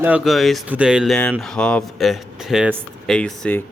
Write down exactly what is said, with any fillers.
Hello guys, today learn how a test A S I C